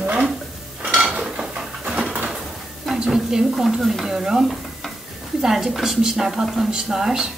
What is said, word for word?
Mercimeklerimi kontrol ediyorum. Güzelce pişmişler, patlamışlar.